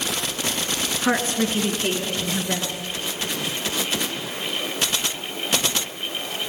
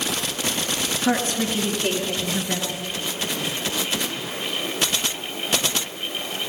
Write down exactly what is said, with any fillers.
Hearts rigidly gaping in her breast.